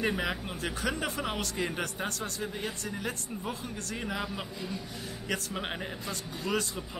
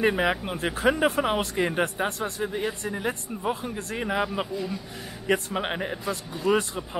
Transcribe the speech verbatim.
in den Märkten und wir können davon ausgehen, dass das, was wir jetzt in den letzten Wochen gesehen haben nach oben, jetzt mal eine etwas größere Pause